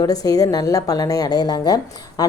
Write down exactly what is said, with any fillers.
செய்த நல்ல பலனை அடையலாங்க.